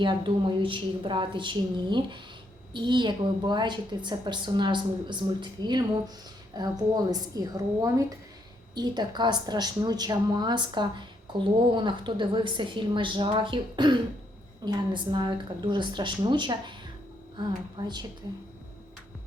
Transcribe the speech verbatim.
Я думаю, чи їх брати, чи ні. І, як ви бачите, це персонаж з мультфільму Волес і Громіт. І така страшнюча маска клоуна. Хто дивився фільми жахів, я не знаю, така дуже страшнюча. А, бачите?